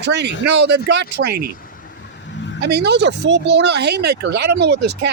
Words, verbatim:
training. No, they've got training. I mean, those are full-blown out haymakers. I don't know what this cat